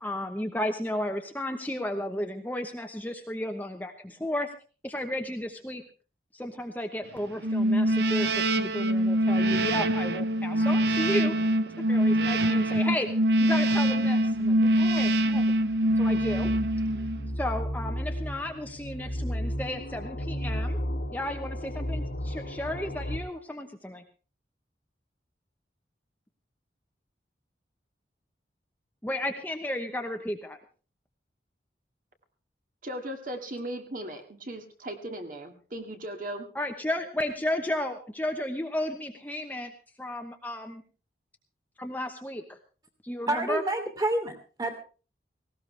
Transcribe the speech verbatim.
Um, you guys know I respond to you. I love leaving voice messages for you and going back and forth. If I read you this week, sometimes I get overfilled messages that people will tell you, yeah, I will pass on to you. For no reason, I can say, hey, you got to tell them this. And I'm like, okay. So I do. So, um, and if not, we'll see you next Wednesday at seven p m Yeah, you want to say something? Sh- Sherry, is that you? Someone said something. Wait, I can't hear you. You got to repeat that. Jojo said she made payment. She just typed it in there. Thank you, Jojo. All right, jo- wait, Jojo, Jojo, you owed me payment from um from last week. Do you remember? I already made the payment. I,